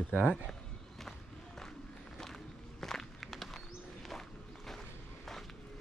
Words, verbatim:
That.